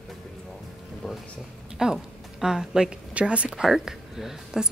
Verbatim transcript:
Oh, uh, like Jurassic Park? Yeah. That's